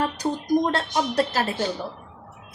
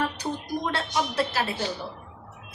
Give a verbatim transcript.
Tooth mode of the category.